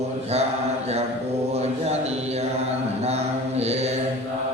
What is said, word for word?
ชาจะปูชนียานังเอ